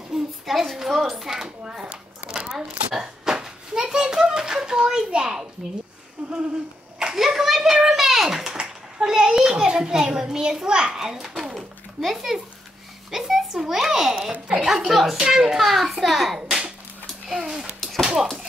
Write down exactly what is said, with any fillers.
It's full of clouds. Let's take some of the boys then. Look at my pyramid. Holly, are you going to play with me as well? Ooh. This is this is weird. I've got sandcastle. Squat.